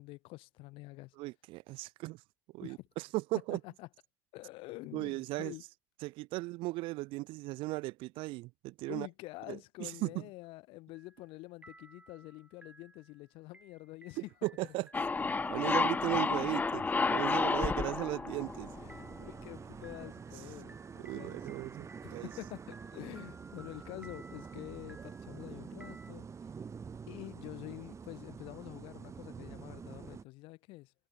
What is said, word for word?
Deco Straneagas. Uy, qué asco. Uy, Uy, o sea, es- se quita el mugre de los dientes y se hace una arepita y se tira una. Uy, qué asco, nea. En vez de ponerle mantequillita, se limpia los dientes y le echa esa mierda ahí encima. Con eso frito los huevitos. Con eso le grasa los dientes. Uy, qué asco. Uy, bueno, bueno, pues. Bueno, el caso es que parchamos ahí un rato. Y yo soy, pues empezamos a jugar una cosa que se llama verdad o reto. ¿Sí sabe qué es?